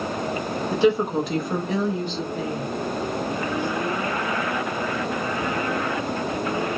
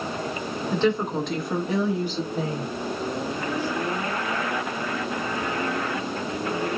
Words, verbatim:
The difficulty from ill use of name.